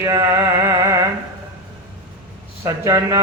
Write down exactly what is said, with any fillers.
ਸੱਜਣ